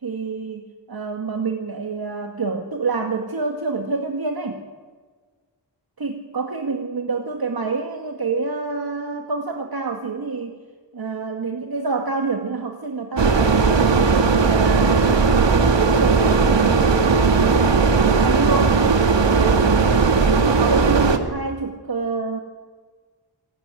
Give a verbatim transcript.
thì, ờ, mà mình lại, ờ, kiểu, tự làm được chưa chưa phải thuê nhân viên ấy. Thì có khi mình mình đầu tư cái máy cái, ơ, công suất nó cao một xíu thì, ờ, đến những cái giờ cao điểm như là học sinh nó tăng hai chục, ờ